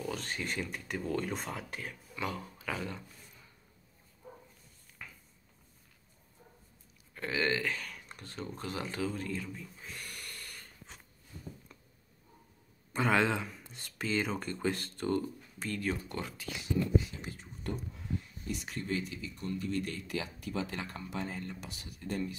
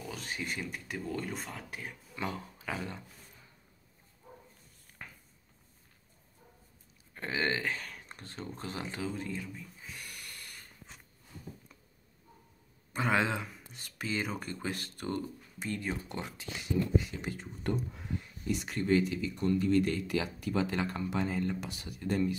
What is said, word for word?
se sentite voi lo fate, ma raga, eh, cosa, cos'altro devo dirvi? Raga, spero che questo video cortissimo vi sia piaciuto. Iscrivetevi, condividete, attivate la campanella, passate dai miei